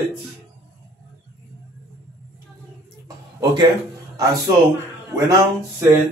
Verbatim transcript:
Okay, and so we now say